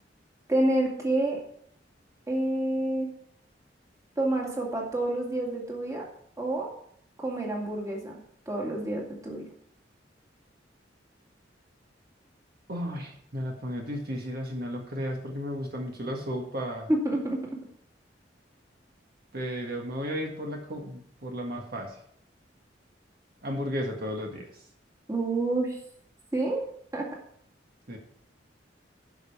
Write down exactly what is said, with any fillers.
Tener que eh, tomar sopa todos los días de tu vida o comer hamburguesa todos los días de tu vida. Uy, me la pones difícil, así no lo creas, porque me gusta mucho la sopa. Pero me voy a ir por la, co- por la más fácil. Hamburguesa todos los días. Uy, ¿sí? Sí.